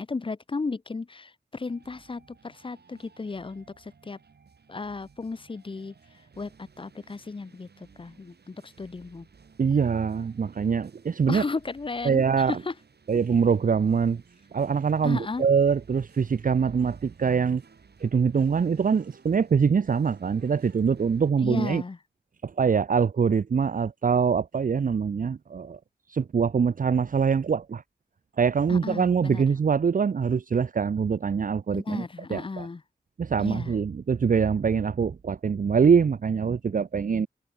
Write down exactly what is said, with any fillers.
itu berarti kamu bikin perintah satu persatu gitu ya untuk setiap uh, fungsi di web atau aplikasinya begitu kah untuk studimu? Iya, makanya ya sebenarnya oh, kayak kayak pemrograman anak-anak komputer, uh-uh. terus fisika matematika yang hitung-hitungan itu kan sebenarnya basicnya sama kan, kita dituntut untuk mempunyai yeah. apa ya algoritma atau apa ya namanya uh, sebuah pemecahan masalah yang kuat lah. Kayak kamu misalkan uh-uh, mau benar. bikin sesuatu itu kan harus jelas kan tuntutannya algoritmanya seperti apa. Uh-uh. Ini sama yeah. sih, itu juga yang pengen aku kuatin kembali, makanya aku juga pengen